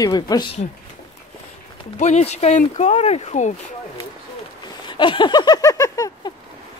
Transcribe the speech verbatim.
I вы пошли. Бонечка and Cora, I hope. I hope so.